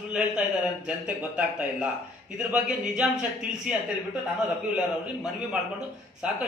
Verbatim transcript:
ಸುಳ್ಳು ಹೇಳ್ತಾ ಇದ್ದಾರೆ ಅಂತ ಜನತೆಗೆ ಗೊತ್ತಾಗ್ತಾ ಇಲ್ಲ. ಇದ್ರ ಬಗ್ಗೆ ನಿಜಾಂಶ ತಿಳಿಸಿ ಅಂತ ಹೇಳ್ಬಿಟ್ಟು ನಾನು ರಫೀವುಲ್ಲಾ ಅವರಿಗೆ ಮನವಿ ಮಾಡಿಕೊಂಡು ಸಾಕಷ್ಟು